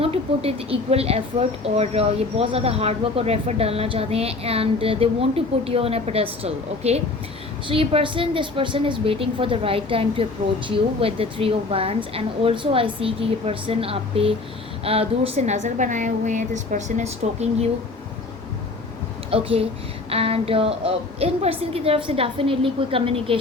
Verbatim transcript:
want to put it equal effort और uh, ये बहुत ज़्यादा हार्ड वर्क और एफर्ट डालना चाहते हैं and uh, they want to put you on a pedestal. Okay, so ये person this person is waiting for the right time to approach you with the three of wands and also I see कि ये person आप पे uh, दूर से नज़र बनाए हुए हैं. This person is stalking you. Okay and in person की तरफ से डेफिनेटली कोई कम्युनिकेशन